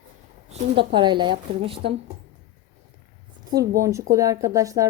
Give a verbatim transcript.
Şunu da parayla yaptırmıştım. Full boncuk oluyor arkadaşlar.